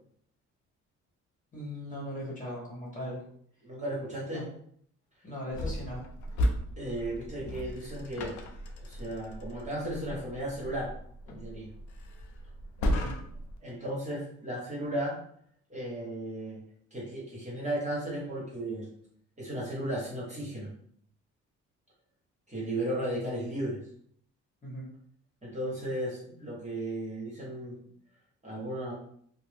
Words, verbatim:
Mm, No, no lo he escuchado como tal. ¿Nunca lo escuchaste? No, de esto sí no. Eh, viste que dicen que, o sea, como el cáncer es una enfermedad celular, en teoría. Entonces, la célula eh, que, ti- que genera el cáncer es porque es una célula sin oxígeno, que liberó radicales libres. Ujú. Entonces, lo que dicen algunos